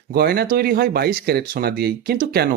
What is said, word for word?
গয়না তৈরি হয় বাইশ ক্যারেট সোনা দিয়েই, কিন্তু কেন?